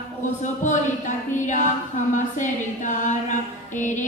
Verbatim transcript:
oso polita dira, jamaz herritarra ere.